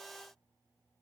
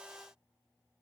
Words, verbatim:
(no speech)